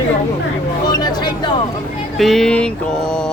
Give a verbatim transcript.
Bingo.